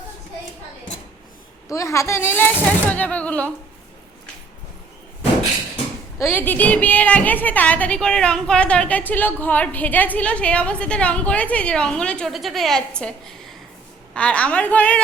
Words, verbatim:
তুই হাতে নিলে শেষ হয়ে যাবে এগুলো। তো যে দিদির বিয়ের আগে সে তাড়াতাড়ি করে রং করা দরকার ছিল, ঘর ভেজা ছিল, সেই অবস্থাতে রং করেছে, যে রঙগুলো ছোটো ছোটো যাচ্ছে। আর আমার ঘরের